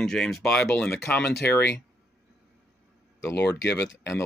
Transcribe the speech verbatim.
James Bible in the commentary, the Lord giveth and the